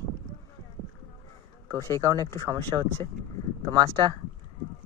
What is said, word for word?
তো সেই কারণে একটু সমস্যা হচ্ছে। তো মাছটা